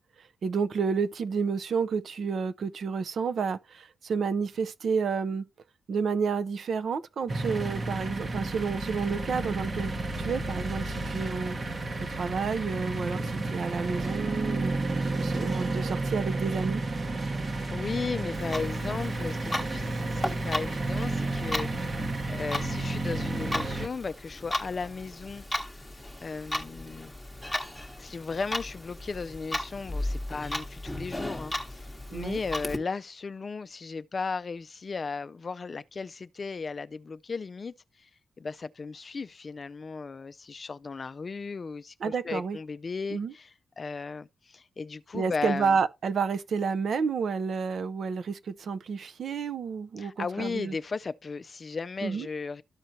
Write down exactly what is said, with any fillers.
Et donc le le type d'émotion que tu, heu, que tu ressens va se manifester, hem, de manière différente quand, heu, par exemple enfin selon selon le cadre dans lequel tu es, par exemple si tu es au au travail, heu, ou alors si tu es à la maison ou si tu rentres de sortie avec des amis? Oui, mais par exemple, ce qui ce qui est pas évident, c'est que, heu, si je suis dans une émotion, bah, que je sois à la maison, hem, si vraiment je suis bloquée dans une émotion, bon, c'est pas non plus tous les jours, hein, Ouais. mais heu, là, selon si j'ai pas réussi à voir laquelle c'était et à la débloquer limite, et bah, ça peut me suivre finalement, heu, si je sors dans la rue ou si Ah quand je suis d'accord, avec oui. mon bébé, Mmh mh. heu et du Et coup, est-ce qu'elle bah va elle va rester la même ou elle, heu, ou elle risque de s'amplifier ou ou au Ah contraire oui, de des fois ça peut si jamais Mmh mh. je r